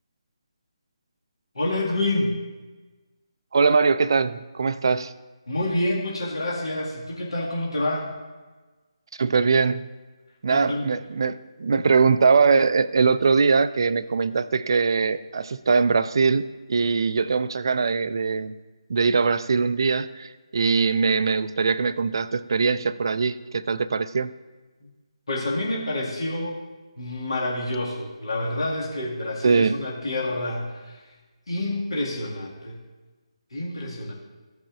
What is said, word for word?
Hola Edwin, Hola Mario, ¿qué tal? ¿Cómo estás? muy bien, muchas gracias. ¿Y tú qué tal? ¿Cómo te va? Súper bien. Te Nada, pre- me, me- me preguntaba e- el, otro día que me comentaste que has estado en Brasil y yo tengo muchas ganas de, de- de ir a Brasil un día y me, me gustaría que me contaras tu experiencia por allí. ¿Qué tal te pareció? Pues a mí me pareció maravilloso. La verdad es que Brasil es Sí, una tierra impresionante, impresionante.